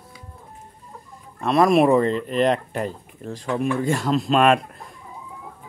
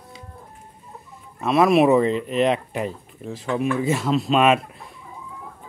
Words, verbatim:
আমার মোরগ এ একটাই, সব মুরগি আমার।